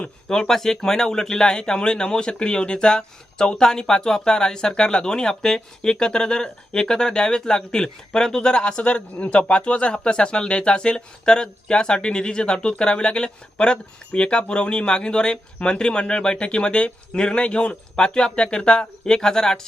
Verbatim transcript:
जवळपास एक महिना उलटलेला आहे। त्यामुळे नमो शेतकरी योजनेचा चौथा आणि पाचवा हप्ता राज्य सरकारला दोन्ही हप्ते एकत्र जर एकत्र द्यावेच लागतील। परंतु जर असं जर पाचवा जर हप्ता शासनाला द्यायचा असेल तर त्यासाठी निधीची तरतूद करावी लागेल। परत एका पुरवणी मागणीद्वारे मंत्रिमंडळ बैठकीमध्ये निर्णय घेऊन पाचव्या हप्त्याकरिता एक हजार आठशे